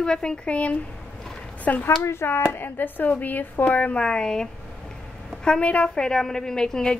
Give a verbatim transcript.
whipping cream, some Parmesan, and this will be for my homemade Alfredo. I'm going to be making a